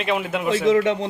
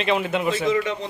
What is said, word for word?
কেমন নির্ধারণ করছেন? এই গরুটা